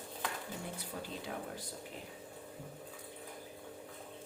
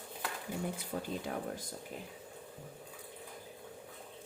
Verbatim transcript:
the next forty-eight hours. Okay.